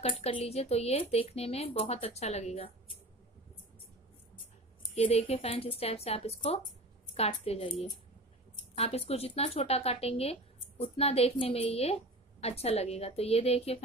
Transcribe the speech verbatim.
Cut कर लीजिए तो ये देखने में बहुत अच्छा लगेगा। ये देखिए फ्रेंड्स, इस टाइप से आप इसको काटते जाइए। आप इसको जितना छोटा काटेंगे उतना देखने में ये अच्छा लगेगा। तो ये देखिए